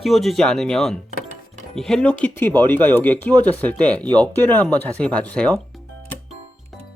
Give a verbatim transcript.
끼워주지 않으면 이 헬로키티 머리가 여기에 끼워졌을 때 이 어깨를 한번 자세히 봐주세요.